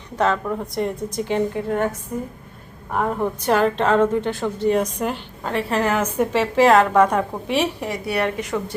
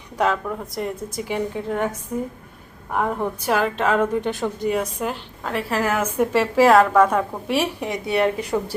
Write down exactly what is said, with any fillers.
তারপর হচ্ছে এই যে চিকেন কেটে রাখছি, আর হচ্ছে আরেকটা আরও দুইটা সবজি আছে, আর এখানে আছে পেঁপে আর বাঁধাকপি, এই দিয়ে আর কি সবজি